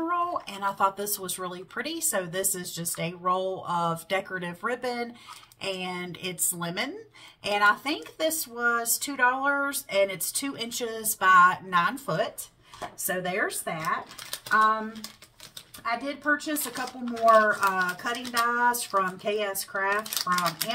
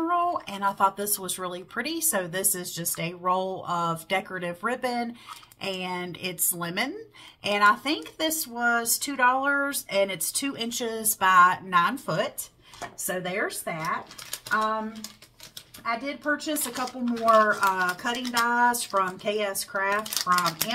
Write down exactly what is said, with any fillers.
roll, and I thought this was really pretty. So this is just a roll of decorative ribbon, and it's lemon. And I think this was two dollars, and it's two inches by nine foot. So there's that. Um, I did purchase a couple more uh, cutting dies from K S Craft from